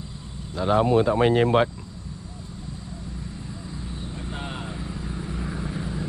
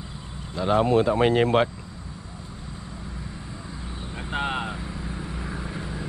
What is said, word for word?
Dah lama tak main nyembat.